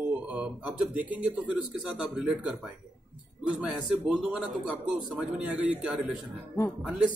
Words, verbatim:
आप जब देखेंगे तो फिर उसके साथ आप रिलेट कर पाएंगे। बिकॉज मैं ऐसे बोल दूंगा ना तो आपको समझ में नहीं आएगा ये क्या रिलेशन है, अनलेस